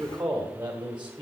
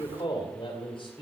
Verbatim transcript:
Recall that little speech.